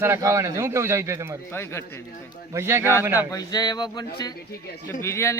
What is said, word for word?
તારા ખાવાના છે. હું કેવું જાય તમારું? કઈ ઘટે નહીં. ભજીયા કેવા બનાવે? ભજીયા એવા બનશે કે બિરયાની